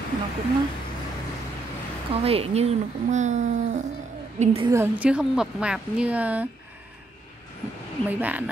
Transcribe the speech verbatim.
nó cũng có vẻ như nó cũng uh, bình thường chứ không mập mạp như uh, mấy bạn